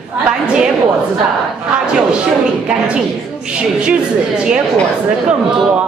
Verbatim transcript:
凡结果子的，他就修理干净，使枝子结果子更多。